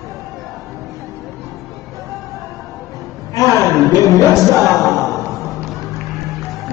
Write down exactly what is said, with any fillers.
And pemirsa,